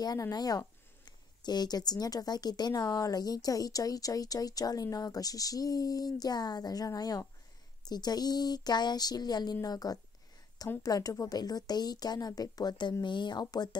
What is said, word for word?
giá nó nói rồi chị cho chị nhớ cho phải cái tên nó là những cho ít cho ít cho ít cho ít cho lên nó có xí xí ra tại sao nói rồi chị cho ít cái xí liền lên nó có thông plan cho bố bé lúa tây cái nó bé bùa từ mẹ áo bùa từ